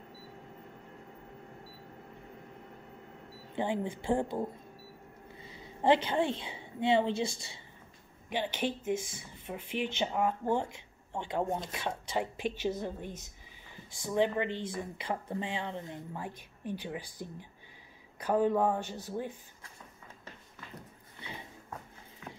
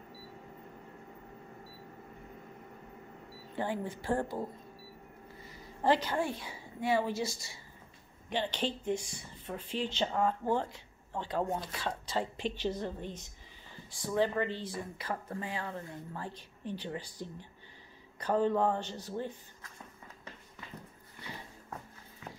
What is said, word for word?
Going with purple. Okay, now we're just going to keep this for future artwork. Like, I want to cut, take pictures of these celebrities and cut them out and then make interesting collages with.